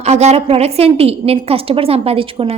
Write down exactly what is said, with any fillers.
Agaro products ఏంటి, నేను కష్టపడి సంపాదించుకున్నాను.